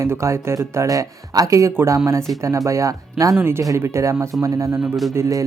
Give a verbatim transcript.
ಎಂದು ಕಾಯುತ್ತಾ ಇರುತ್ತಾಳೆ. ಆಕೆಗೆ ಕೂಡ ಅಮ್ಮನ ಸೀತನ ಭಯ. ನಾನು ನಿಜ ಹೇಳಿಬಿಟ್ಟರೆ ಅಮ್ಮ ಸುಮ್ಮನೆ ನನ್ನನ್ನು ಬಿಡುವುದಿಲ್ಲ